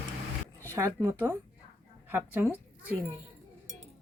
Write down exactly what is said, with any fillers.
স্বাদ মতো হাফ চামচ চিনি।